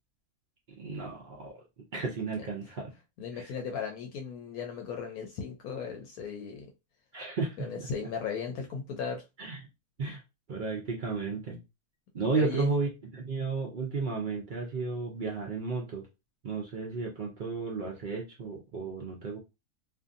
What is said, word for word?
No, casi Sí. inalcanzable. No, imagínate para mí que ya no me corre ni el cinco el seis con el seis me revienta el computador. Prácticamente. No, y otro Oye, hobby que he tenido últimamente ha sido viajar en moto. No sé si de pronto lo has hecho o no te gusta.